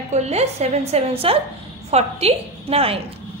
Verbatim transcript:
করলে seven seven আর forty nine.